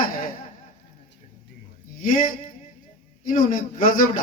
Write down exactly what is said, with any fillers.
है, ये इन्होंने गजब